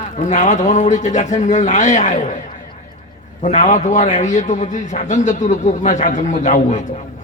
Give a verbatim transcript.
નાવા ધોવાનું વળી કદાચ મેળ ના આવ્યો પણ નાવા ધોવા રહીએ તો પછી સાધન જતું કોકના સાધનમાં જવું હોય તો